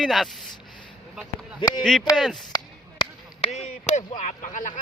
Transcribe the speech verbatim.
Defense! Defense! Wow, pakalaki!